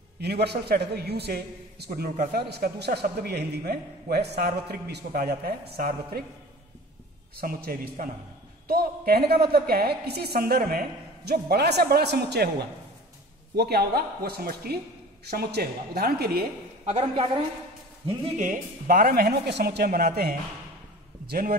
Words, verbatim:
Universal set है तो you से इसको डिनोट करता है। और इसका दूसरा शब्द भी है हिंदी में, वो है सार्वत्रिक भी इसको कहा जाता है, सार्वत्रिक समुच्चय भी इसका नाम है। तो कहने का मतलब क्या है, किसी संदर्भ में जो बड़ा से बड़ा समुच्चय होगा वो क्या होगा, वो समष्टि समुच्चय होगा। उदाहरण के लिए अगर हम क्या करें, हिंदी के बारह महीनों के समुच्चय बनाते हैं, जनवरी